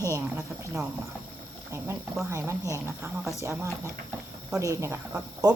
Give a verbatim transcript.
แห้งนะคะพี่น้องให้มันบ่ให้มันแห้งนะคะเราก็สิเอามานะพอดีเนี่ยค่ะก็อบ